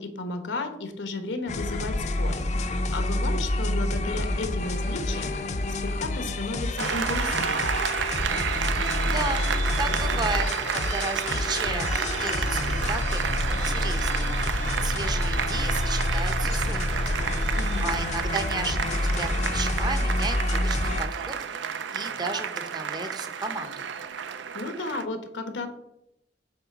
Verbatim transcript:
и помогать, и в то же время вызывать спор. А бывает, что благодаря этим различиям спектакль становится интереснее. Да, так бывает, когда различия делают спектакль интереснее. Свежие идеи сочетаются с опытом. А иногда неожиданный взгляд на вещера меняет привычный подход и даже вдохновляет всю команду. Ну да, вот когда